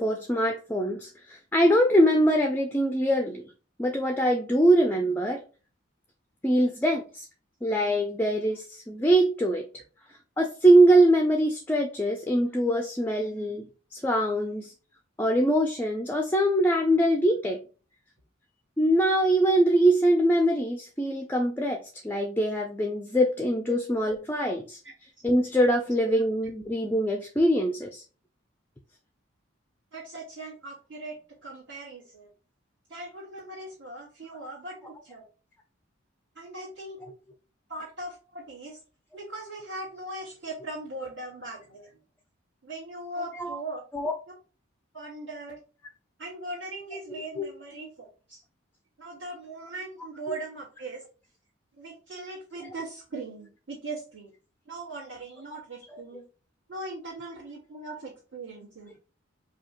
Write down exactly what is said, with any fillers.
for smartphones, I don't remember everything clearly, but what I do remember feels dense, like there is weight to it. A single memory stretches into a smell, sounds, or emotions, or some random detail. Now, even recent memories feel compressed, like they have been zipped into small files instead of living, breathing experiences. That's such an accurate comparison. Childhood memories were fewer but richer. And I think part of it is because we had no escape from boredom back then. When you were bored, you wondered, and wondering is where memory forms. Now, the moment boredom appears, we kill it with the screen, with a screen. No wondering, not wishing, no internal replay of experiences.